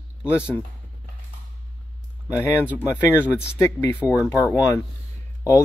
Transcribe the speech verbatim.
Listen, my hands, my fingers would stick before in part one.